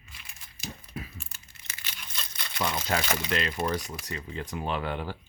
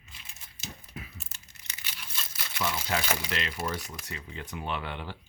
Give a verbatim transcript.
Final pack of the day for us. Let's see if we get some love out of it.